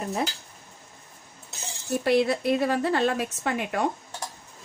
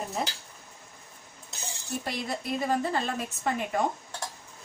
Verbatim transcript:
இப்போ இது இது வந்து நல்லா மிக்ஸ் பண்ணிட்டோம்.